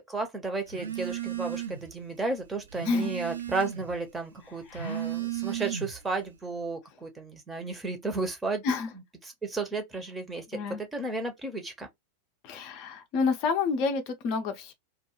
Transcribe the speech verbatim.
Классно, давайте дедушке с бабушкой дадим медаль за то, что они отпраздновали там какую-то сумасшедшую свадьбу, какую-то, не знаю, нефритовую свадьбу, пятьс пятьсот лет прожили вместе. Вот Да. это, наверно, привычка. Ну, на самом деле тут много вс